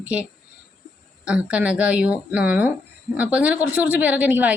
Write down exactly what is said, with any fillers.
Okay കനക U Nanu. അപ്പോൾ ഇങ്ങനെ കുറച്ച് കുറച്ച് പേരൊക്കെ എനിക്ക് വായിക്കാൻ